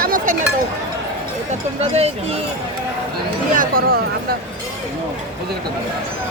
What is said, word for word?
আছে না তো এটা তোমরা কি দিয়া করো আমরা